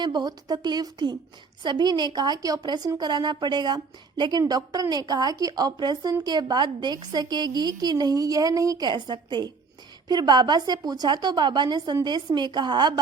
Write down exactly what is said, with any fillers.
में बहुत तकलीफ थी। सभी ने कहा कि ऑपरेशन कराना पड़ेगा, लेकिन डॉक्टर ने कहा कि ऑपरेशन के बाद देख सकेगी कि नहीं, यह नहीं कह सकते। फिर बाबा से पूछा तो बाबा ने संदेश में कहा,